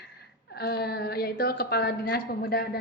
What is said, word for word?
uh, yaitu Kepala Dinas Pemuda dan